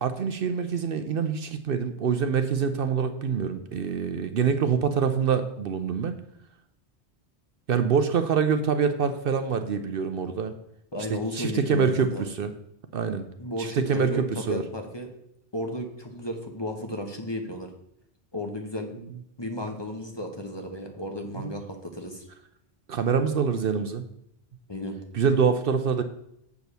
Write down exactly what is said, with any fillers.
Artvin'in şehir merkezine inan hiç gitmedim. O yüzden merkezini tam olarak bilmiyorum. Ee, genellikle Hopa tarafında bulundum ben. Yani Borçka Karagöl Tabiat Parkı falan var diye biliyorum orada. Aynı İşte Olsa Çifte Kemer Köprüsü. Aynen. Çifte Borçka Kemer Karagöl Köprüsü var. Tabiat Parkı. Orada çok güzel fo- doğa fotoğrafçılığı yapıyorlar. Orada güzel bir mangalımızı da atarız arabaya. Orada bir mangal patlatırız. Kameramızı da alırız yanımıza. Aynen. Güzel doğa fotoğrafları da